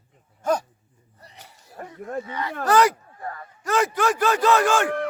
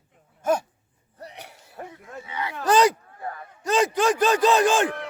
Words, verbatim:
Ơi! Ơi! Ơi! Ơi! Ơi!